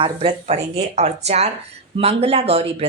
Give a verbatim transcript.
व्रत पढ़ेंगे और चार मंगला गौरी व्रत